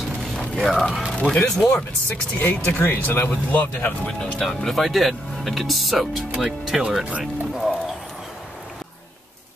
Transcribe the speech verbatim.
Yeah. Well, it is warm. It's sixty-eight degrees, and I would love to have the windows down. But if I did, I'd get soaked like Taylor at night. Oh.